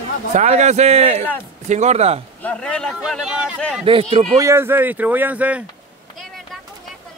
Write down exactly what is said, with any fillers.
Sálgase, reglas. Sin gorda. ¿Las reglas cuáles van a ser? Distribúyense, distribúyense.